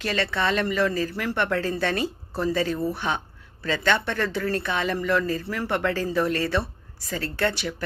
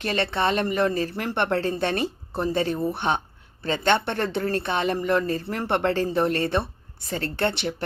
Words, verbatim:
చాళుక్యుల కాలంలో నిర్మింపబడిందని కొందరి ఊహ. ప్రతాపరుద్రుని కాలంలో నిర్మింపబడిందో లేదో సరిగ్గా చెప్ప